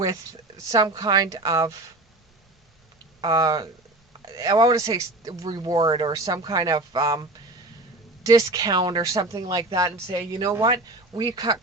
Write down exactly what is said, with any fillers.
with some kind of, uh, I want to say reward or some kind of um, discount or something like that, and say, you know what, we cut